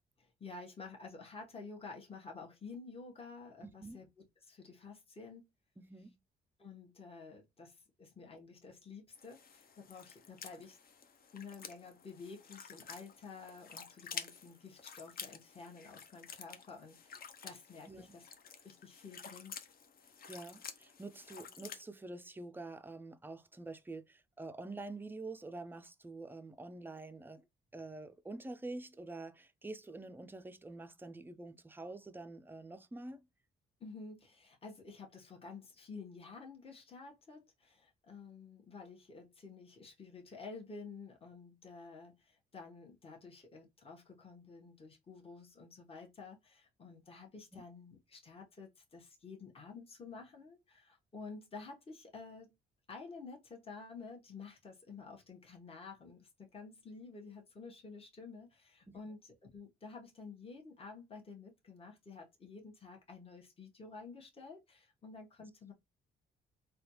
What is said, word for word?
Ja, ich mache also Hatha Yoga, ich mache aber auch Yin Yoga, äh, was sehr Mhm. gut ist für die Faszien. Mhm. Und, äh, das ist mir eigentlich das Liebste. Da brauche ich da bleibe ich, ne, länger beweglich im Alter und tue die ganzen Giftstoffe entfernen aus meinem Körper und das merke Ja. ich, dass richtig viel bringt. Ja. Nutzt du nutzt du für das Yoga, ähm, auch zum Beispiel, äh, Online-Videos oder machst du, ähm, online, äh, äh, Unterricht oder gehst du in den Unterricht und machst dann die Übung zu Hause dann, äh, noch mal? Mhm. Also, ich habe das vor ganz vielen Jahren gestartet, ähm, weil ich, äh, ziemlich spirituell bin und, äh, dann dadurch, äh, drauf gekommen bin durch Gurus und so weiter. Und da habe ich Mhm. dann gestartet, das jeden Abend zu machen. Und da hatte ich, äh, eine nette Dame, die macht das immer auf den Kanaren. Das ist 'ne ganz liebe, die hat so 'ne schöne Stimme. Mhm. Und, ähm, da habe ich dann jeden Abend bei der mitgemacht. Die hat jeden Tag ein neues Video reingestellt und dann konnte man